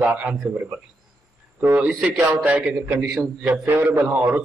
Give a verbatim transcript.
Are unfavourable. तो इससे क्या होता है कि अगर कंडीशन जब फेवरेबल हो और